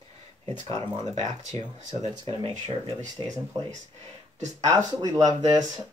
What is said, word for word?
It's got them on the back too, so that's going to make sure it really stays in place. Just absolutely love this.